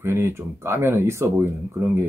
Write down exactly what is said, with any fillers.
괜히 좀 까면은 있어 보이는 그런 게